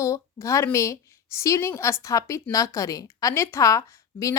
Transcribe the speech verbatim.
तो घर में शिवलिंग स्थापित न करें, अन्यथा बिना